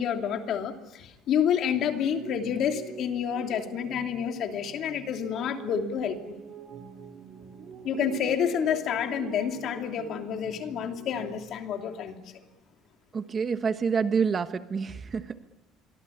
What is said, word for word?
your daughter, you will end up being prejudiced in your judgment and in your suggestion, and it is not going to help you. You can say this in the start and then start with your conversation once they understand what you're trying to say. Okay, if I say that, they will laugh at me.